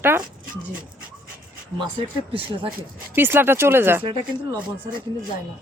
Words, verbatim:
টা জি মাছের একটা পিছলা থাকে, পিছলাটা চলে যায়, পিছলাটা কিন্তু লবণ ছাড়া কিন্তু যায় না।